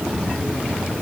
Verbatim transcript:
(no speech)